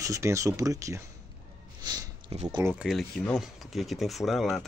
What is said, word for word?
suspensor por aqui. Não vou colocar ele aqui não, porque aqui tem que furar a lata.